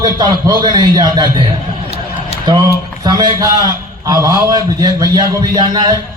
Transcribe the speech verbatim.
तड़ ठोक नहीं जाते थे। तो समय का अभाव है, विजय भैया को भी जाना है।